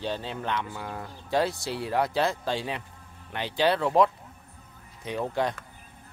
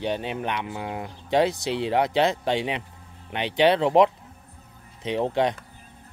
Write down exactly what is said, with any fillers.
Giờ anh em làm chế xi gì đó chế tùy anh em. Này chế robot thì ok.